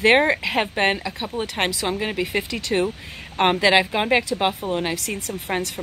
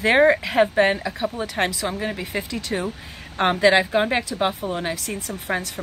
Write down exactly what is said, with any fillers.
There have been a couple of times, so I'm going to be fifty-two, um, that I've gone back to Buffalo and I've seen some friends from